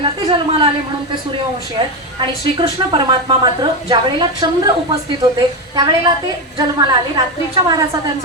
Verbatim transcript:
ते जन्माला आले म्हणून ते सूर्यवंशी आहेत आणि श्रीकृष्ण परमात्मा मात्र ज्या वेळेला चंद्र उपस्थित होते त्यावेळेला ते जन्माला आले. रात्रीच्या वाराचा त्यांचा